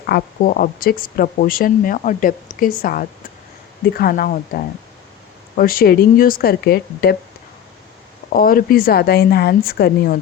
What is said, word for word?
आपको objects proportion में और डेप्थ के साथ दिखाना होता है, और शेडिंग यूज़ करके डेप्थ और भी ज़्यादा इन्हांस करनी होती है।